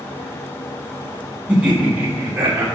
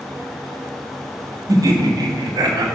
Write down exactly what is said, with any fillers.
(no speech)